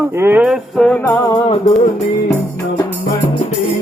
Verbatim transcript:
యేసునాథుని